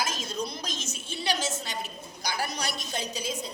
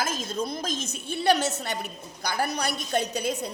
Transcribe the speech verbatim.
ஆனால் இது ரொம்ப ஈஸி. இல்லை மிஸ், நான் இப்படி கடன் வாங்கி கழித்தலே செஞ்சு